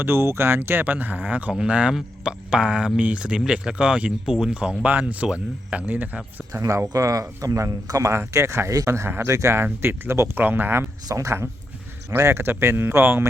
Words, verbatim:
มาดูการแก้ปัญหาของน้ำประปามีสนิมเหล็กแล้วก็หินปูนของบ้านสวนหลังนี้นะครับทางเราก็กำลังเข้ามาแก้ไขปัญหาโดยการติดระบบกรองน้ำสองถังถังแรกก็จะเป็นกรองแม